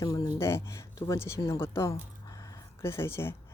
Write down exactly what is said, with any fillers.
심었는데 두 번째 심는 것도 그래서 이제